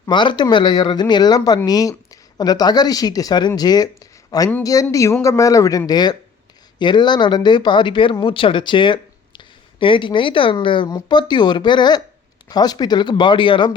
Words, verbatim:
மரத்து மேலே ஏறுறதுன்னு எல்லாம் பண்ணி அந்த தகரி ஷீட்டு சரிஞ்சு அங்கேருந்து இவங்க மேலே விழுந்து எல்லாம் நடந்து பாதி பேர் மூச்சடைச்சு நேற்றுக்கு நைட்டு அந்த முப்பத்தி ஒரு பேரை ஹாஸ்பிட்டலுக்கு பாடியாக தான்